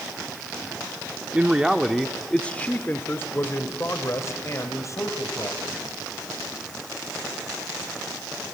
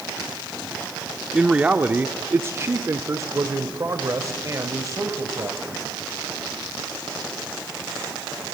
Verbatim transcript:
In reality, its chief interest was in progress and in social progress.